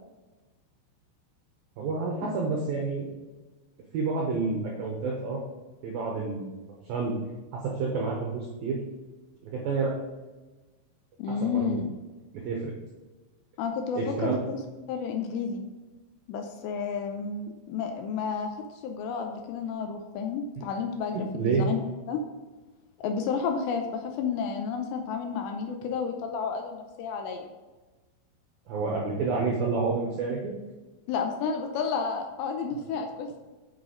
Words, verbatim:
هو على حسب، بس يعني في بعض الاكونتات اه في بعض ال... عشان حسب شركه معاها فلوس كتير، شركات تانية لا. حسب برضه، امم بتفرق. انا كنت بفكر اشتغلت. ادرس اكتر انجليزي، بس آم، ما ما خدتش الجرأة قبل كده ان انا اروح، فاهم؟ اتعلمت بقى جرافيك ديزاين ليه؟ وكده. بصراحة بخاف بخاف ان ان انا مثلا اتعامل مع عميل وكده ويطلع عقده النفسية عليا. هو قبل كده عميل طلع عقد نفسي عليكي؟ لا، بس انا اللي بطلع عقدي النفسية على الكل.